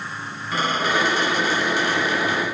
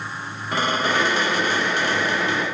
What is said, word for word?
(no speech)